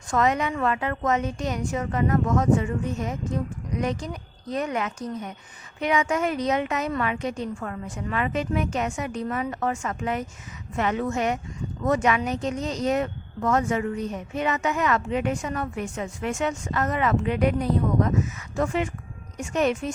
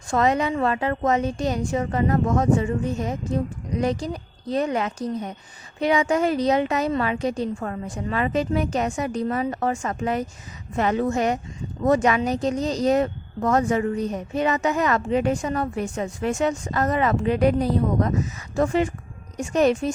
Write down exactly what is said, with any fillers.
Soil and water quality ensure करना बहुत ज़रूरी है, क्यों लेकिन ये लैकिंग है। फिर आता है real time market information. Market में कैसा डिमांड और सप्लाई वैल्यू है वो जानने के लिए ये बहुत ज़रूरी है। फिर आता है अपग्रेडेशन ऑफ वेसल्स। वेसल्स अगर अपग्रेडेड नहीं होगा तो फिर इसका एफिशिएंसी